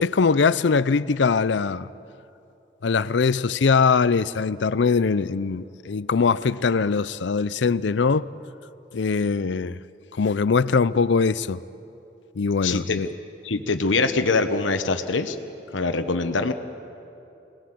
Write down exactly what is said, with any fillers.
Es como que hace una crítica a la, a las redes sociales, a internet en el- en- y cómo afectan a los adolescentes, ¿no? Eh, como que muestra un poco eso. Y Si bueno, te, eh, si te tuvieras que quedar con una de estas tres para recomendarme,